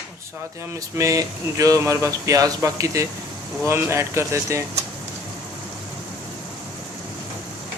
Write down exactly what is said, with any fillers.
और साथ ही हम इसमें जो हमारे पास प्याज बाकी थे वो हम ऐड कर देते हैं।